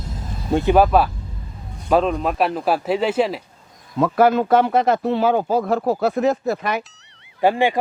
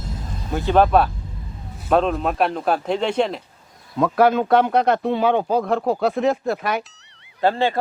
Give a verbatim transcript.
મુસી બાપા મારું મકાનનું કામ થઈ જશે ને? મકાનનું કામ કાકા તું મારો પગ હરખો કસરેસ તે થાય તમને